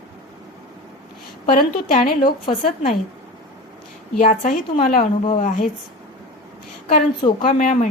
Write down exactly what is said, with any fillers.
परंतु त्याने लोक फसत नाहीत याचाही तुम्हाला अनुभव आहेच. कारण चोखामेळा